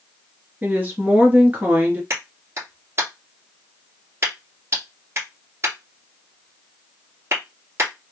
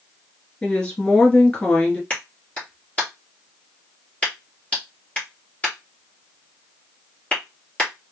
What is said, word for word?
It is more than kind.